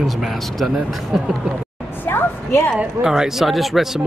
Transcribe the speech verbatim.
mask, doesn't it? Yeah. All right, so I just read some